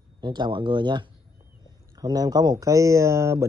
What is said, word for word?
Chào mọi người nha. Hôm nay em có một cái bình